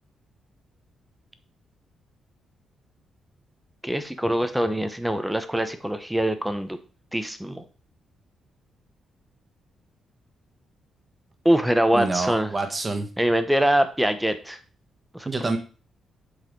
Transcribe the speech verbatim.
¿Qué psicólogo estadounidense inauguró la Escuela de Psicología del Conductismo? Uf, era No, Watson. Watson. En mi mente era Piaget. No sé Yo por qué. también.